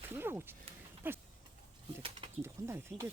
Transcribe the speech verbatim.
그러라고 빨리 이제 이제 혼나게 생겼어.